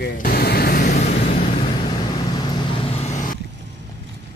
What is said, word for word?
Okay.